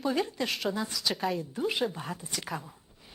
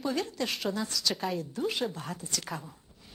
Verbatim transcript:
Повірте, що нас чекає дуже багато цікавого.